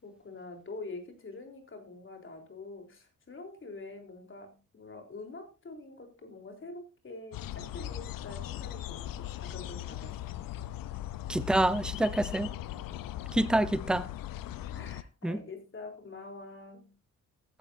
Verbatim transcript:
그렇구나. 너 얘기 들으니까 뭔가 나도 줄넘기 외에 뭔가 뭐라 음악적인 것도 뭔가 새롭게 시작해보고 싶다는 생각이 들었어. 자극을 받아서. 기타 시작하세요. 기타, 기타. 응? 알겠어. 고마워.